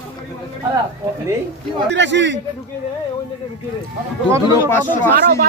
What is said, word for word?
নেই পাঁচশো আশি